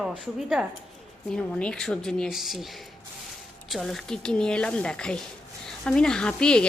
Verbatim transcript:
অসুবিধা, এখানে অনেক সবজি নিয়ে এসেছি। চলো কী কী নিয়ে এলাম দেখাই। আমি না হাঁপিয়ে গেছি।